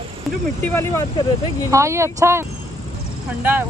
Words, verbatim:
जो मिट्टी वाली बात कर रहे थे, हाँ ये अच्छा है, ठंडा है।